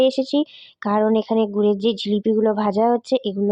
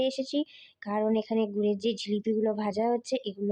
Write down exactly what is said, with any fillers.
এসেছি কারণ এখানে গুড়ের যে জিলিপিগুলো ভাজা হচ্ছে এগুলো